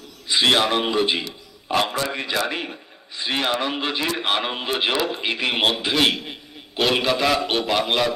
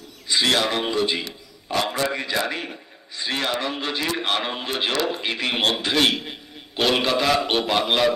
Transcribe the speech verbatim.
শ্রী আনন্দজি। আমরা কি জানি শ্রী আনন্দজির আনন্দ যোগ ইতিমধ্যেই কলকাতা ও বাংলা